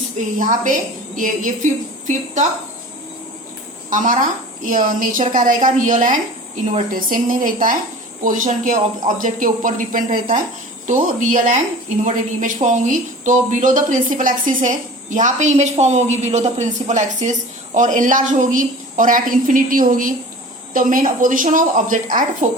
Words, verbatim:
यहाँ पे ये ये फिफ्थ फिफ्थ तक हमारा नेचर क्या रहेगा, रियल एंड इन्वर्टेड, सेम नहीं रहता है, पोजीशन के ऑब्जेक्ट के ऊपर डिपेंड रहता है। तो real and inverted image form होगी। तो बिलो द प्रिंसिपल एक्सिस है, यहाँ पे इमेज फॉर्म होगी बिलो द प्रिंसिपल एक्सिस और एनलार्ज होगी और एट इन्फिनिटी होगी। तो main position of object at